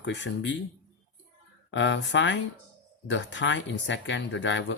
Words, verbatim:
Question B. Uh, find the time in second the driver